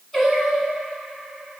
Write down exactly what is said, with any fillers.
(no speech)